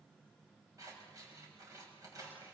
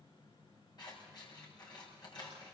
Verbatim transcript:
(no speech)